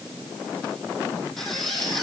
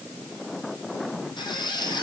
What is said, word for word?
(no speech)